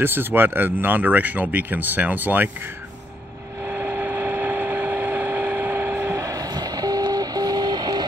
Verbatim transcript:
This is what a non-directional beacon sounds like.